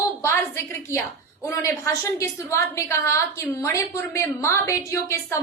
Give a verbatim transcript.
दो बार जिक्र किया। उन्होंने भाषण की शुरुआत में कहा कि मणिपुर में मां बेटियों के